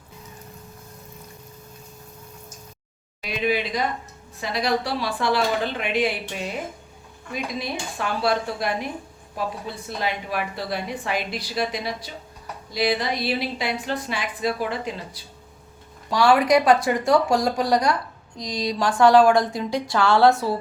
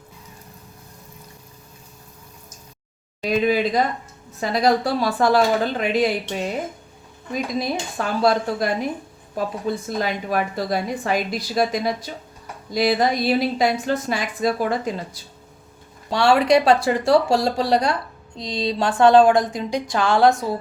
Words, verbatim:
వేడివేడిగా శనగలతో మసాలా వడలు రెడీ అయిపోయాయి. వీటిని సాంబార్తో కానీ పప్పు పులుసు లాంటి వాటితో కానీ సైడ్ డిష్గా తినచ్చు, లేదా ఈవినింగ్ టైమ్స్లో స్నాక్స్గా కూడా తినచ్చు. మామిడికాయ పచ్చడితో పుల్ల పుల్లగా ఈ మసాలా వడలు తింటే చాలా సూపర్.